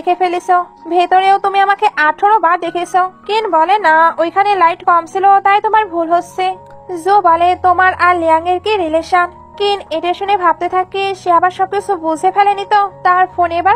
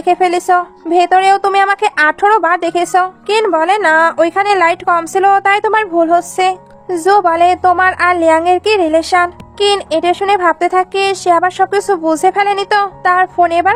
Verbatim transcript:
দেখে ফেলেছো, ভেতরেও তুমি আমাকে আঠারো বার দেখেছো। কেন বলে না ওইখানে লাইট কম ছিল তাই তোমার ভুল হচ্ছে। জো বলে তোমার আর লিয়াং এর কি রিলেশন? কিন এটা শুনে ভাবতে থাকে সে আবার সবকিছু বুঝে ফেলেনি তো। তার ফোনে এবার